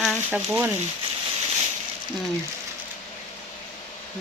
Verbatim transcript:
ang sabon. Mm.